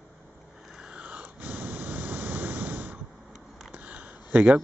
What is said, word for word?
There you go.